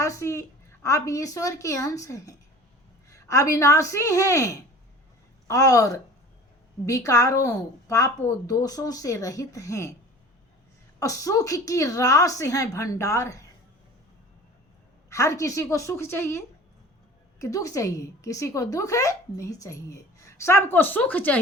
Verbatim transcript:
अविनाशी, आप ईश्वर के अंश हैं, अविनाशी हैं और विकारों, पापों, दोषों से रहित हैं और सुख की रास हैं, भंडार है। हर किसी को सुख चाहिए कि दुख चाहिए? किसी को दुख नहीं चाहिए, सबको सुख चाहिए।